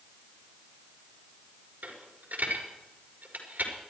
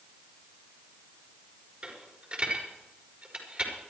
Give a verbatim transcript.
(no speech)